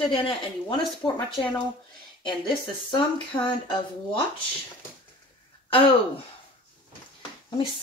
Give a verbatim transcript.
in it and you want to support my channel, and this is some kind of watch. Oh, let me see.